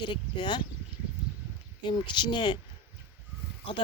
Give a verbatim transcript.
gerekli. Hem içine adam